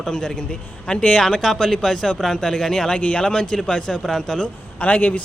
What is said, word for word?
అవడం జరిగింది. అంటే అనకాపల్లి పరిసర ప్రాంతాలు కానీ, అలాగే యలమంచిలి పరిసర ప్రాంతాలు, అలాగే